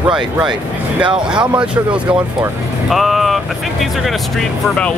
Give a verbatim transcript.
Right, right. Now, how much are those going for? Uh, I think these are going to street for about